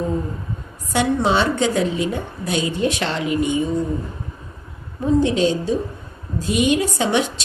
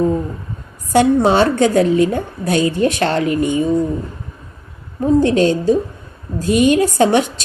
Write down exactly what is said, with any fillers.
ಸನ್ಮಾರ್ಗದಲ್ಲಿನ ಧೈರ್ಯಶಾಲಿನಿಯು. ಮುಂದಿನದ್ದು ಧೀರ ಸಮರ್ಚ